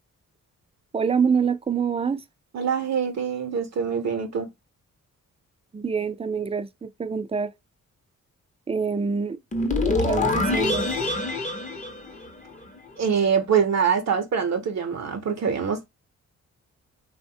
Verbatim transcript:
Hola Manuela, ¿cómo vas? Hola Heidi, yo estoy muy bien, ¿y tú? Bien, también gracias por preguntar. Em, ¿qué andas haciendo? Eh, pues nada, estaba esperando tu llamada porque habíamos